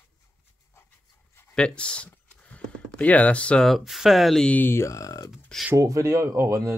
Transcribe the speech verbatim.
bits. But yeah, that's a fairly uh, short video. Oh, and then